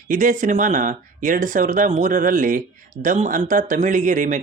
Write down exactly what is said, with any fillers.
ಇದೇ ಸಿನಿಮಾನ ಎರಡು ಸಾವಿರದ ಮೂರರಲ್ಲಿ ದಮ್ ಅಂತ ತಮಿಳಿಗೆ ರೀಮೇಕ್